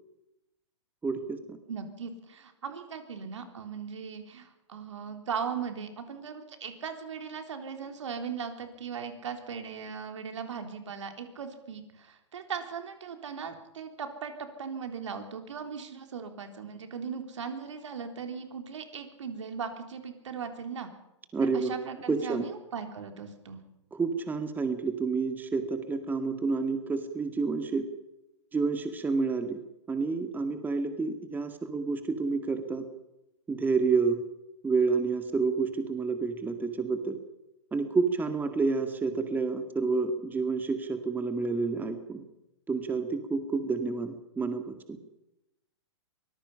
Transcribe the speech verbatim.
थोडक्यात सांगा? नक्कीच. आम्ही काय केलं ना अ, म्हणजे अ, गावामध्ये आपण काय करतो एकाच वेळेला सगळेजण सोयाबीन लावतात किंवा एकाच पेडे अ, वेळेला भाजीपाला, एकच पीक. तर तसं न ठेवता ना ते टप्प्या-टप्प्यांमध्ये लावतो किंवा मिश्र स्वरूपाचं. म्हणजे कधी नुकसान जरी झालं तरी कुठलंही एक पीक जाईल, बाकीचे पीक तर वाचेल ना. तर अरे वाह! अशा खूपच प्रकारचे छान. आम्ही उपाय करत असतो. खूप छान सांगितलं तुम्ही शेतातल्या कामातून आणि कसली जीवनशै जीवनशिक्षा मिळाली आणि आम्ही पाहिलं, की ह्या सर्व गोष्टी तुम्ही करतात. धैर्य, वेळ आणि ह्या सर्व गोष्टी तुम्हाला भेटल्या त्याच्याबद्दल आणि खूप छान वाटलं या शेतातल्या सर्व जीवनशिक्षा तुम्हाला मिळालेल्या ऐकून. तुमचे अगदी खूप खूप धन्यवाद मनापासून.